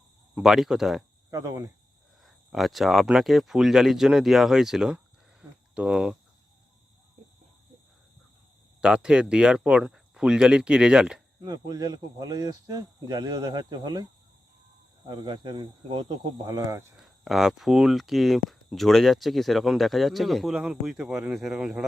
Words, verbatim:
বাড়ি কোথায়? কাদাবনে। আচ্ছা, আপনাকে ফুলজালির জন্য দেওয়া হয়েছিল, তো তাতে দেওয়ার পর ফুলজালির কি রেজাল্ট? না, ফুলজালি খুব ভালোই এসছে, জালিও দেখাচ্ছে ভালোই, আর গাছের গ্রোথ খুব ভালো আছে। ফুল কি ঝরে যাচ্ছে কি সেরকম দেখা যাচ্ছে কি? ফুল এখন বুঝতে পারিনি সেরকম ঝরা